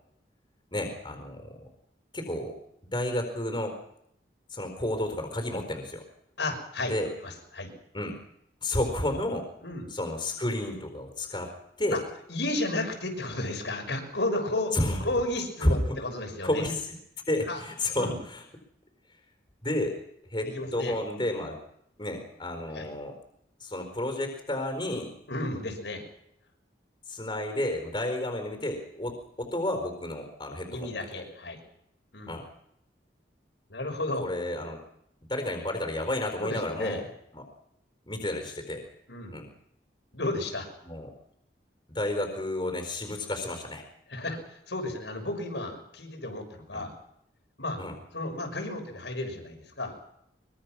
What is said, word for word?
ね、あの、結構大学のその講堂とかの鍵持ってるんですよ。あ、はい、持ってまです。はい。うん、そこの、うん。そのスクリーンとかを使っあ、て家じゃなくてってことですか？学校のこそう、う講義室のってことですよこ講義ね？室で、あ、そう。うん。で、ヘできますね。ッドホンで、まあ、ね、あはい。の、そのプロジェクターにうん、ですね。繋いで、大画面で見て、お音は僕のあのヘッドホンで耳だけ、はい。うん。はい。なるほど。これ、あの、誰かにバレたらやばいなと思いながらそうですよね。も、ま、見てたりしてて、うん。うん。どうでした？もう、大学をね、私物化してましたね。そうですね。あの、僕今聞いてて思ったのが、まあ、うん。その、ま、鍵持ってて入れるじゃないですか。